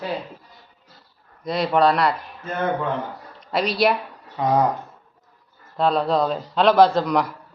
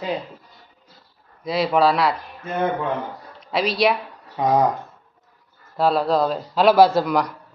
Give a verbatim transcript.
જય ભોળાનાથ. જય ભોળાનાથ. આવી ગયા? હા. ચાલો જો હવે હાલો બાજુમાં.